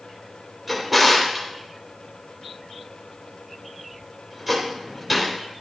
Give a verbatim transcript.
(no speech)